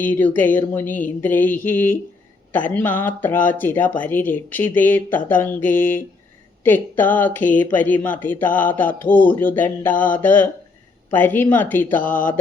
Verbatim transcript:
ഇരുകൈർമുനീന്ദ്രൈഃ തന്മാത്രാ ചിരപരിരക്ഷിതേ തദംഗേ തെക്താഖേ പരിമഥിതാദഥോരുദണ്ഡാത് പരിമഥിതാത്